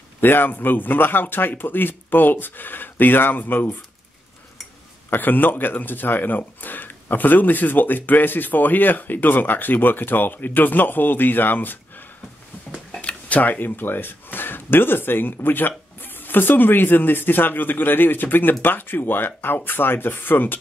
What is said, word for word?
The arms move. No matter how tight you put these bolts, these arms move. I cannot get them to tighten up. I presume this is what this brace is for here. It doesn't actually work at all. It does not hold these arms tight in place. The other thing, which I, for some reason this decided was a good idea, is to bring the battery wire outside the front